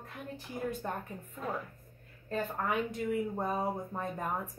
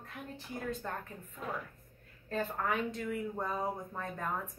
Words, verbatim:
kind of teeters back and forth. If I'm doing well with my balance